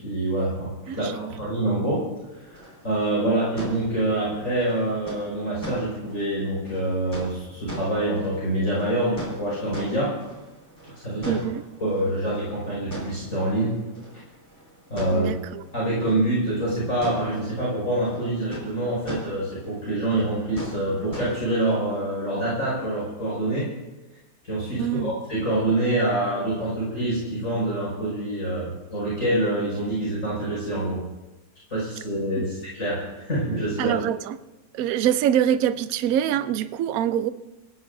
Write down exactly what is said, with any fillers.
Puis voilà, enfin, toute la OK. famille en gros. Heu, voilà et donc heu, après, heu, ma sœur, j'ai trouvé donc heu, ce ce travail en tant que media buyer, donc pour acheteur média. Ça veut dire Mmh mh. que heu, je gère des campagnes de publicité en ligne. Heu, D'accord. avec comme but, tu vois, c'est pas par exemple, c'est pas pour vendre un produit directement en fait, heu, c'est pour que les gens ils remplissent, heu, pour capturer leur, heu, leur data, tu vois, leurs coordonnées. Puis ensuite Mmh. revendre ces coordonnées à d'autres entreprises qui vendent un produit, heu, dans lequel, heu, ils ont dit qu'ils étaient intéressés en gros. Je sais pas si c'est si c'est clair, j'espère. Alors attends, heu, j'essaie de récapituler, hein. Du coup, en gros